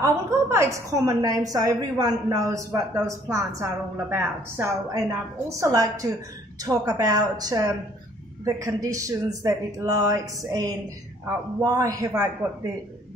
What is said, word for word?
I will go by its common name so everyone knows what those plants are all about. So, and I'd also like to talk about um, the conditions that it likes and uh, why have I got the